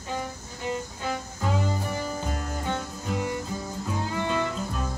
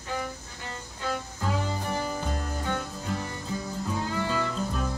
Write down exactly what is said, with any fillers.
(no speech)